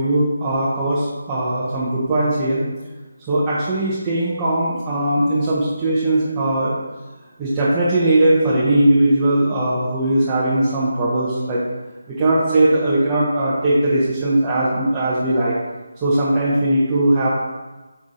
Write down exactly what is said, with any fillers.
you uh, covers uh, some good points here. So actually, staying calm um, in some situations uh, is definitely needed for any individual uh, who is having some troubles. Like we cannot say that uh, we cannot uh, take the decisions as as we like. So sometimes we need to have